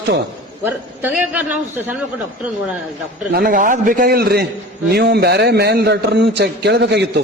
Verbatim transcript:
ತೆಗಿಯಕ ನಾವು ಸಣ್ಣ ಡಾಕ್ಟರ್ ನೋಡ ಡಾಕ್ಟರ್ ನನಗ ಅದ್ ಬೇಕಾಗಿಲ್ರಿ ನೀವು ಬ್ಯಾರೆ ಮೇಲ್ ಡಾಕ್ಟರ್ ಕೇಳಬೇಕಾಗಿತ್ತು